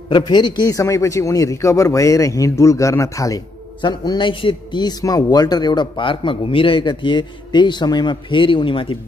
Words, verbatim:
र फेरि केही समयपछि उनी रिकभर भएर हिँडडुल गर्न थाले। सन् उन्नाइस सय तीस मा वाल्टर एउटा पार्कमा घुमिरहेका थिए। त्यही समयमा फेरि उनीमाथि